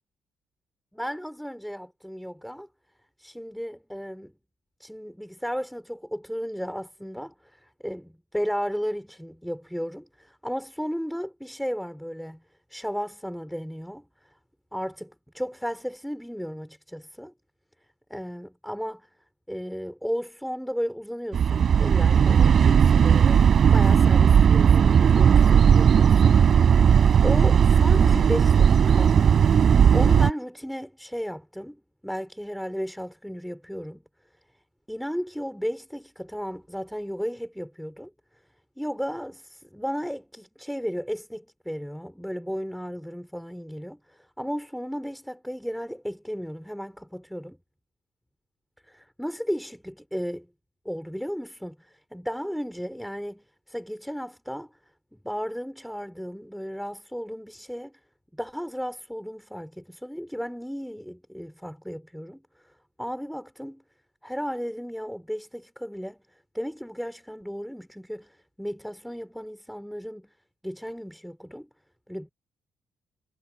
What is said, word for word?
Ben az önce yaptım yoga. Şimdi, e, şimdi bilgisayar başına çok oturunca aslında e, bel ağrıları için yapıyorum. Ama sonunda bir şey var böyle. Shavasana deniyor. Artık çok felsefesini bilmiyorum açıkçası. E, ama e, o sonda böyle uzanıyorsun. Eller falan hepsi böyle bayağı serbest tutuyorsun, yüzüyorsun, yapıyorsun. O sanki beş dakika. Onu ben rutine şey yaptım. Belki herhalde beş altı gündür yapıyorum. İnan ki o beş dakika, tamam, zaten yogayı hep yapıyordum. Yoga s- bana ek- şey veriyor, esneklik veriyor. Böyle boyun ağrılarım falan iyi geliyor. Ama o sonuna beş dakikayı genelde eklemiyordum. Hemen kapatıyordum. Nasıl değişiklik e, oldu biliyor musun? Ya daha önce, yani mesela geçen hafta bağırdığım, çağırdığım, böyle rahatsız olduğum bir şeye daha az rahatsız olduğumu fark ettim. Sonra dedim ki ben niye e, farklı yapıyorum? Abi baktım, herhalde dedim ya, o beş dakika bile, demek ki bu gerçekten doğruymuş. Çünkü meditasyon yapan insanların, geçen gün bir şey okudum. Böyle